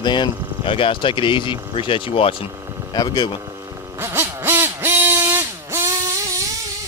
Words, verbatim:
Then, uh, guys, take it easy. Appreciate you watching. Have a good one.